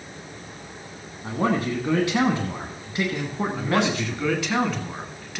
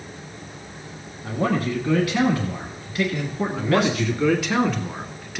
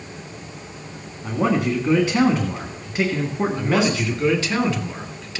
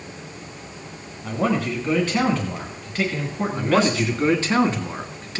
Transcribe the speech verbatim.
I wanted you to go to town tomorrow to take an important I message. I wanted you to go to town tomorrow.